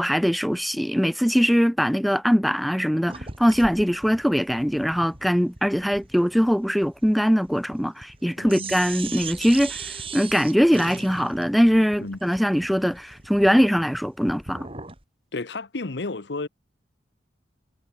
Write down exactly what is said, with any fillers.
还得手洗。每次其实把那个案板啊什么的放洗碗机里出来特别干净，然后干，而且它有最后不是有烘干的过程嘛，也是特别干。那个其实嗯感觉起来还挺好的，但是可能像你说的，从原理上来说不能放。对，它并没有说